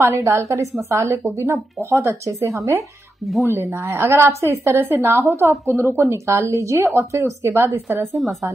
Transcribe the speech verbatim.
पानी डालकर इस मसाले को भी ना बहुत अच्छे से हमें भून लेना है। अगर आपसे इस तरह से ना हो तो आप कुंदरू को निकाल लीजिए और फिर उसके बाद इस तरह से मसाले